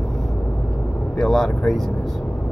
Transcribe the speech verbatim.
Be a lot of craziness.